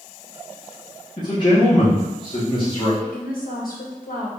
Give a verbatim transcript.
It's a gentleman, said Missus Roach. In the sauce with flour.